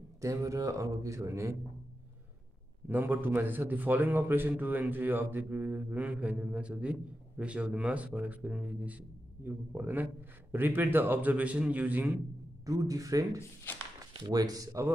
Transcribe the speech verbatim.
त्यहाँबाट अर्को के छ भने नम्बर टू में छ दि following operation to entry of the mass of the ratio of the mass for experiment this यो पर्दैन repeat the observation using to different weights अब